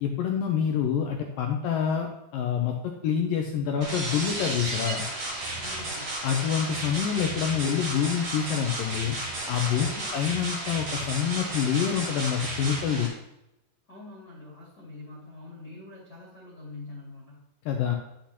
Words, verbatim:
ఎప్పుడన్నా మీరు అంటే పంట ఆహ్, మొత్తం క్లీన్ చేసిన తర్వాత దున్నుతారు చూసారా? అటువంటి సమయంలో ఎప్పుడన్నా వెళ్లి భూమిని చూసారనుకోండి, ఆ భూమి పైనంతా ఒక సన్నటి లేయర్ ఉంటదనమాట కెమికల్‌ది. అవునవునండి. వాస్తవం ఇది మాత్రం. అవును. నేను గూడా చాలా సార్లు గమనించాననమాట. కదా!